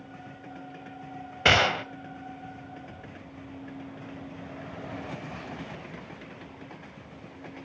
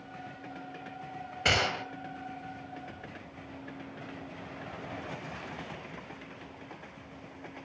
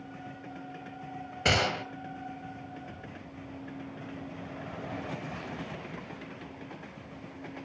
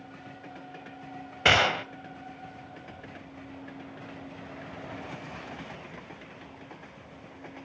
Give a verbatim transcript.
(no speech)